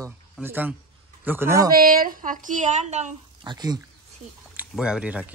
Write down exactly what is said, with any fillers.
¿Dónde están los conejos? A ver, aquí andan. ¿Aquí? Sí. Voy a abrir aquí.